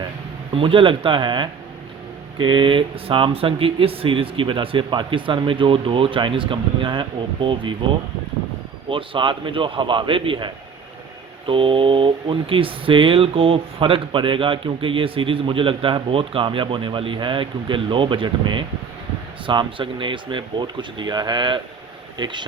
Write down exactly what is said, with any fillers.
तो मुझे लगता है कि सैमसंग की इस सीरीज़ की वजह से पाकिस्तान में जो दो चाइनीज़ कंपनियां हैं ओप्पो वीवो और साथ में जो हवावे भी है, तो उनकी सेल को फ़र्क पड़ेगा, क्योंकि ये सीरीज़ मुझे लगता है बहुत कामयाब होने वाली है, क्योंकि लो बजट में सैमसंग ने इसमें बहुत कुछ दिया है। एक